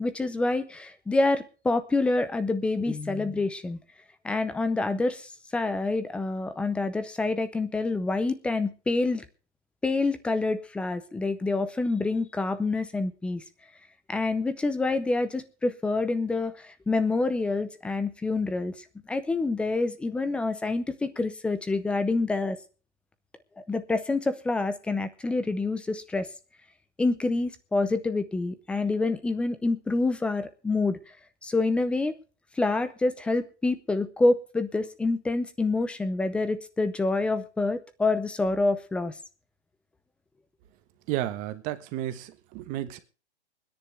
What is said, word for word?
which is why they are popular at the baby celebration. And on the other side uh, on the other side I can tell white and pale pale colored flowers, like they often bring calmness and peace, and which is why they are just preferred in the memorials and funerals. I think there's even a scientific research regarding the the presence of flowers can actually reduce the stress, increase positivity, and even even improve our mood. So in a way, flowers just help people cope with this intense emotion, whether it's the joy of birth or the sorrow of loss. Yeah, that makes makes